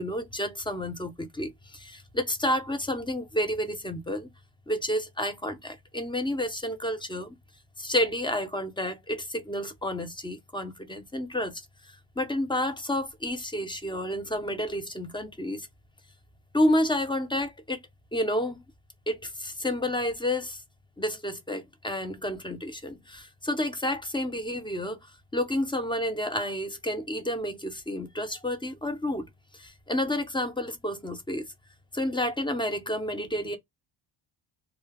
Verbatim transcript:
you know, judge someone so quickly. Let's start with something very, very simple, which is eye contact. In many Western culture, steady eye contact it signals honesty, confidence, and trust. But in parts of East Asia or in some Middle Eastern countries, too much eye contact it you know it symbolizes disrespect and confrontation. So the exact same behavior, looking someone in their eyes, can either make you seem trustworthy or rude. Another example is personal space. So in Latin America, Mediterranean